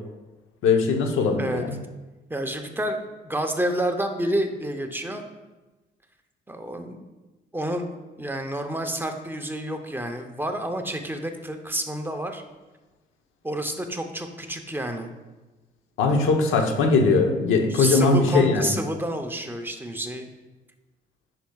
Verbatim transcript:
Böyle bir şey nasıl olabilir yani? Evet. Ya Jüpiter gaz devlerden biri diye geçiyor. Onun yani normal sert bir yüzeyi yok yani. Var ama çekirdek kısmında var. Orası da çok çok küçük yani. Abi çok saçma geliyor. Ge- Kocaman Sıvı bir şey komple yani. sıvıdan oluşuyor işte yüzeyi.